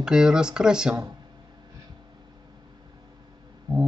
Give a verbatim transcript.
раскрасим.